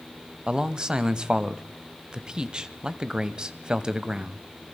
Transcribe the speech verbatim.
A long silence followed. The peach, like the grapes, fell to the ground.